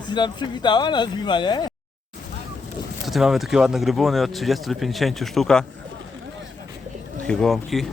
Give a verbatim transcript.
Ci nam przywitała nas Zima, nie? Tutaj mamy takie ładne grybony od trzydziestu do pięćdziesięciu sztuka. Takie gołąbki.